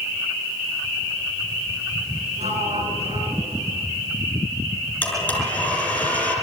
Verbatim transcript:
(no speech)